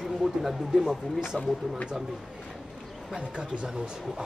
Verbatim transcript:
mbote na dode mavumisa moto na nzambe baleka tozana osiko